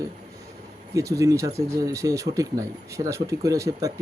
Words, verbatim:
কিছু জিনিস আছে যে সে সঠিক নাই, সেটা সঠিক করে সে প্র্যাকটিস